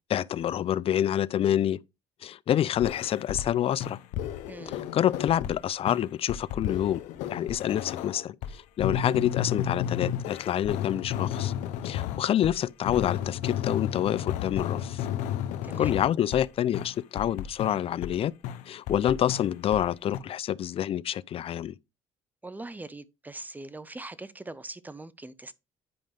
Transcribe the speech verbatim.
اعتبره بأربعين على تمانية، ده بيخلّي الحساب أسهل وأسرع. إمم. جرّب تلعب بالأسعار اللي بتشوفها كل يوم، يعني اسأل نفسك مثلًا لو الحاجة دي اتقسمت على تلاتة هيطلع لنا كام شخص؟ وخلّي نفسك تتعوّد على التفكير ده وأنت واقف قدّام الرف. قُل لي عاوز نصايح تانية عشان تتعوّد بسرعة على العمليات، والّا أنت أصلًا بتدوّر على طرق الحساب الذهني بشكل عام؟ والله يا ريت، بس لو في حاجات كده بسيطة ممكن